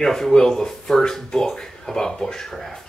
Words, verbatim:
you know, if you will, the first book about bushcraft.